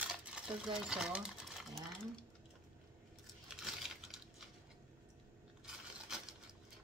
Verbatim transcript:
Ito guys, oh. Ayan.